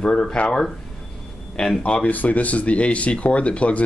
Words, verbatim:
inverter power, and obviously this is the A C cord that plugs